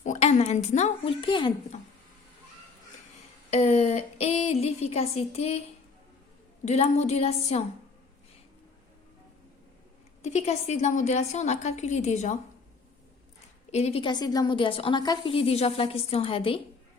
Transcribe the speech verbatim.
و ام عندنا والبي عندنا. euh, et l'efficacité de la modulation. L'efficacité de la modulation, on a calculé déjà. Et l'efficacité de la modulation, on a calculé déjà la question هذه.